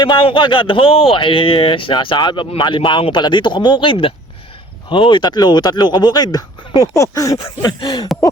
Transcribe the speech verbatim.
Malimango ka agad. Ho, ay sinasabi, malimango pala dito, kabukid. Hoy, tatlo, tatlo kabukid.